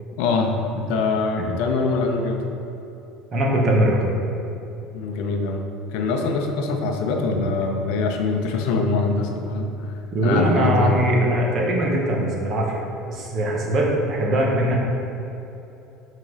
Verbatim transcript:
اه انت بتعمل علوم ولا علم رياضة؟ انا كنت علم رياضه. مم، جميل أوي. كان أصلا نفسك أصلا في حاسبات ولا ولا إيه عشان ما جبتش أصلا مجموعة هندسة ولا؟ أنا لا عارف انا إنك كنت علم. يعني انا تقريبا جبت هندسه بالعافيه، بس حاسبات بحبها منك.